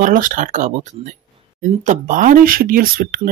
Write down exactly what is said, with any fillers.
త్వరలో స్టార్ట్ కాబోతుంది. ఎంత బాగా షెడ్యూల్స్ పెట్టుకున్నారు.